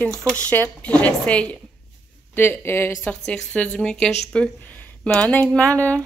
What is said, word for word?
une fourchette, puis j'essaye de euh, sortir ça du mieux que je peux. Mais honnêtement, là,